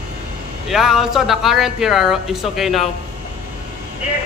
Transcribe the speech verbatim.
Yeah, also the current here are, is okay now.